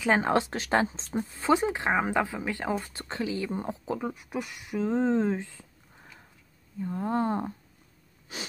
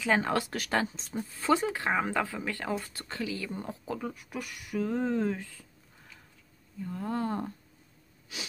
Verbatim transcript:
kleinen ausgestanzten Fusselkram da für mich aufzukleben. Oh Gott, ist das süß. Ja.